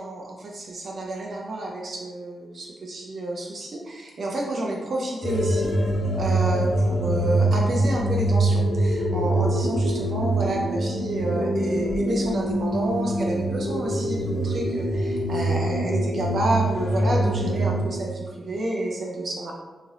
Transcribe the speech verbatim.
En fait, ça n'avait rien à voir avec ce, ce petit euh, souci. Et en fait, moi, j'en ai profité aussi euh, pour euh, apaiser un peu les tensions, en, en disant justement voilà, que ma fille euh, aimait son indépendance, qu'elle avait besoin aussi de montrer qu'elle euh, était capable voilà, de gérer un peu sa vie privée et celle de son âme.